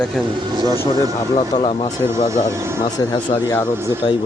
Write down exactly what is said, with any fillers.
দেখেন যশোরের ভাবলাতলা মাছের বাজার, মাছের হ্যাচারি আড়ত যেটাই